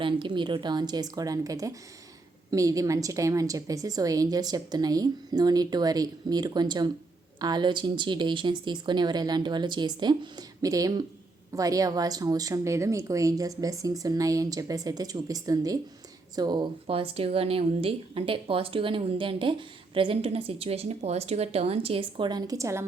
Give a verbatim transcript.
దానికి మీరు టర్న్ చేసుకోవడానికైతే మీ ఇది మంచి టైం అని చెప్పేసి సో ఏంజల్స్ చెప్తున్నాయి. నో నీడ్ టు వరీ, మీరు కొంచెం ఆలోచించి డెసిషన్స్ తీసుకొని ఎవరు ఎలాంటి వాళ్ళు చేస్తే మీరేం వరీ అవ్వాల్సిన అవసరం లేదు, మీకు ఏంజల్స్ బ్లెస్సింగ్స్ ఉన్నాయి అని చెప్పేసి అయితే చూపిస్తుంది. సో పాజిటివ్గానే ఉంది, అంటే పాజిటివ్గానే ఉంది అంటే ప్రజెంట్ ఉన్న సిచ్యువేషన్ని పాజిటివ్గా టర్న్ చేసుకోవడానికి చాలా